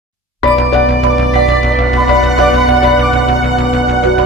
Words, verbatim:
(no speech)